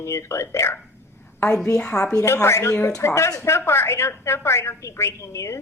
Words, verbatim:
news was there. I'd be happy to so have far, you talk. So, so far, I don't. So far, I don't see breaking news.